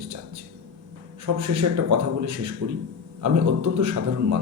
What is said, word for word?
চাচ্ছে। সব শেষে একটা কথা বলে শেষ করি, আমি অত্যন্ত সাধারণ মানুষ।